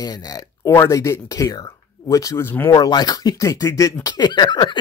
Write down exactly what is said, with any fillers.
understand that. Or they didn't care, which was more likely they, they didn't care.